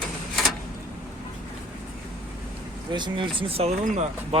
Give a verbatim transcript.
Ben şimdi ölçünü salalım da